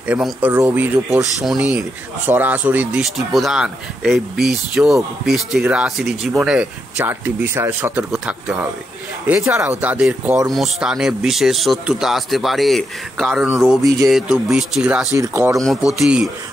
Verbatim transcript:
এবং রবির উপর শনির সরাসরি দৃষ্টি প্রদান। এই বিষ যোগ বৃশ্চিক রাশির জীবনে চারটি বিষয়ে সতর্ক থাকতে হবে। এছাড়াও তাদের কর্মস্থানে বিশেষ শত্রুতা আসতে পারে, কারণ রবি যেহেতু বৃশ্চিক রাশির কর্মপতি,